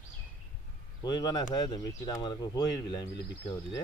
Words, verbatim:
Foi bana saya de mistira amara ko foi bilam bile bikka hori de